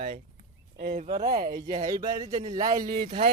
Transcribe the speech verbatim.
এবারে এই যে এইবারে জানি লাইলি থাই